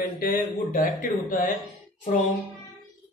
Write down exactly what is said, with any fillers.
है वो डायरेक्टेड होता है फ्रॉम